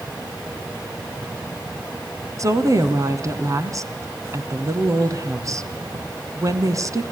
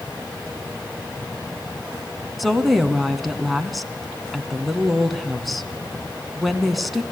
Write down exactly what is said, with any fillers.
So they arrived at last at the little old house. When they stood